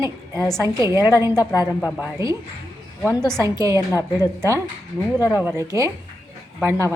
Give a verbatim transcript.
ಸಂಖ್ಯೆ ಎರಡರಿಂದ ಪ್ರಾರಂಭ ಮಾಡಿ ಒಂದು ಸಂಖ್ಯೆಯನ್ನು ಬಿಡುತ್ತಾ ನೂರರವರೆಗೆ ಬಣ್ಣವನ್ನು